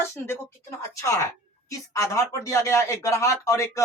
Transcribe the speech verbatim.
प्रश्न देखो कितना अच्छा है, किस आधार पर दिया गया, एक ग्राहक और एक